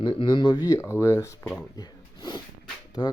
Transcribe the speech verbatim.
Не, не нові, але справні. Так.